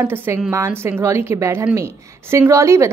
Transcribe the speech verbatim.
सिंह मान सिंगरौली के बैढ़न में सिंगरौली